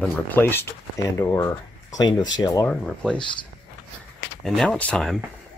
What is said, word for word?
been replaced and or cleaned with C L R and replaced. And now it's time